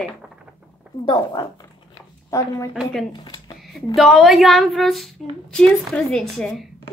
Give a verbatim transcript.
Două. Dau de multe. Adică două, eu am vreo cincisprezece.